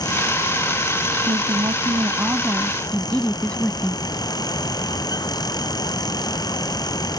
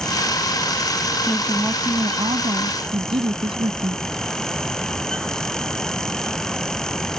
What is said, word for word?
Durch die harte Arbeit natürlich ist das so.